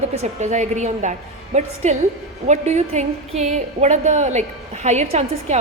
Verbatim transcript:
the preceptors, I agree on that. But still, what do you think, ke, what are the like higher chances kya